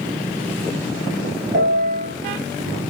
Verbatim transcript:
(no speech)